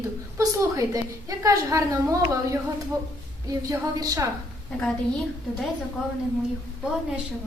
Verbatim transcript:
Послухайте, яка ж гарна мова в його, тво... в його віршах. Нагадую їх, людей закованих моїх вогнищевих.